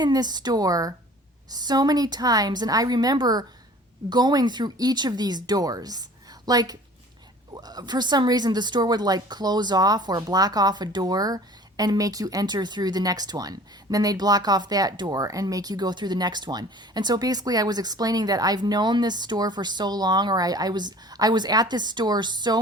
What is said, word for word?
in this store so many times, and I remember going through each of these doors. Like, for some reason, the store would like close off or block off a door and make you enter through the next one. And then they'd block off that door and make you go through the next one. And so basically I was explaining that I've known this store for so long, or I, I was I was at this store so